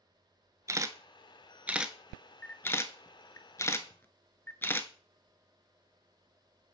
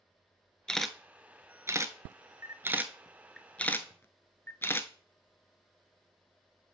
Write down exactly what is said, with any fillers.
(no speech)